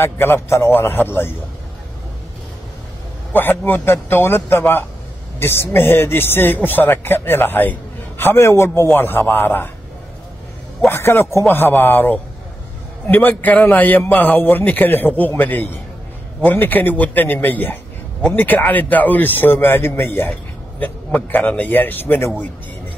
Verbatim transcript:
قلبتنا وانا هدليا واحد مدة الدولة تبع جسمه دي شيء أسرة كعلة هاي حبي والبوان هبارة وحكى لكم هبارو نمكرنا يماها ورنكني حقوق مالية ورنكني ودني مية ورنكن على الدعوة الصومالي مية مكرنا يا اسمنا ويديني